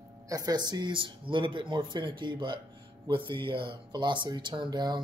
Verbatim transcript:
F S C's a little bit more finicky, but with the uh, velocity turned down,